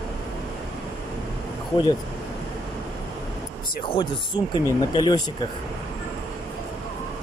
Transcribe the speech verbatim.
Ходят, все ходят с сумками на колесиках.